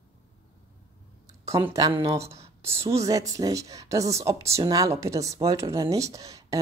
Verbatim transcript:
Kommt dann noch zusätzlich, das ist optional, ob ihr das wollt oder nicht,